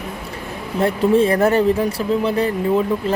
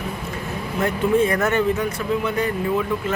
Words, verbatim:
तुम्ही येणाऱ्या विधानसभेमध्ये निवडणूक